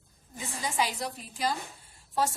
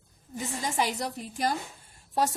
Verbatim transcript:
This is the size of lithium. For